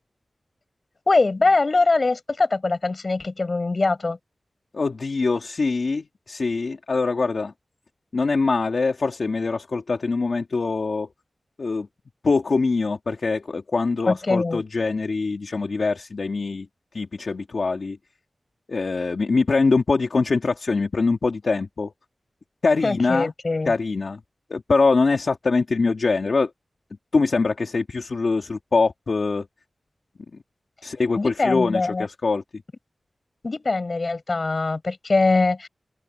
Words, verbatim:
Uè, beh, allora l'hai ascoltata quella canzone che ti avevo inviato? Oddio, sì, sì. Allora, guarda, non è male, forse me l'ero ascoltato in un momento eh, poco mio, perché qu- quando Ok. ascolto generi, diciamo, diversi dai miei tipici abituali, eh, mi, mi prendo un po' di concentrazione, mi prendo un po' di tempo. Ok, Carina, ok. carina, eh, però non è esattamente il mio genere. Però tu mi sembra che sei più sul, sul pop, eh, segue quel filone, Dipende. ciò che ascolti. Dipende in realtà, perché